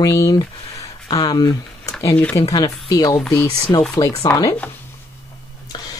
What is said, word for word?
green, um, and you can kind of feel the snowflakes on it.